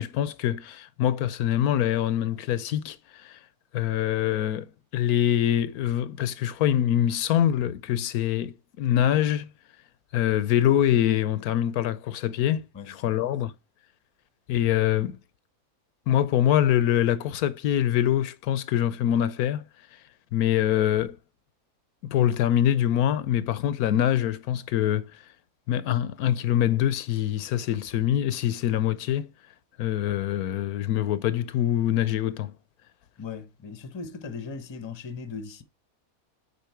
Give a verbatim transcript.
Je pense que moi personnellement l'Ironman classique, heu, les v parce que je crois il m il me semble que c'est nage, heu, vélo et on termine par la course à pied, Ouais, je c'est crois ça. l'ordre et heu, moi pour moi le le la course à pied et le vélo, je pense que j'en fais mon affaire, mais heu, pour le terminer du moins, mais par contre la nage, je pense que mais un un kilomètre deux si ça c'est le semi et si c'est la moitié, heu, je me vois pas du tout nager autant. Ouais, mais surtout, est-ce que tu as déjà essayé d'enchaîner deux disciplines?